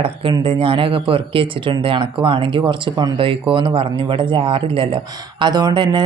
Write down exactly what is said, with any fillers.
കിടക്കുന്നുണ്ട്, ഞാനൊക്കെ പെറുക്കി വെച്ചിട്ടുണ്ട്, എനക്ക് വേണമെങ്കിൽ കുറച്ച് കൊണ്ടുപോയിക്കോ എന്ന് പറഞ്ഞു. ഇവിടെ ജാറില്ലല്ലോ, അതുകൊണ്ട് തന്നെ